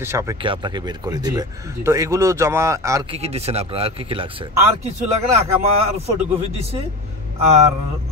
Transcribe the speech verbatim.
সাপেক্ষে আপনাকে বের করে দিবে। তো এগুলো জমা আর কি কি দিচ্ছেন আপনারা, আর কি কি লাগছে? আর কিছু লাগে না, আমার ফটোকপি দিছি আর